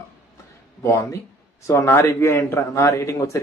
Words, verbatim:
బాగుంది. సో నా రివ్యూ ఏంట్రా, నా రేటింగ్ వచ్చేసరికి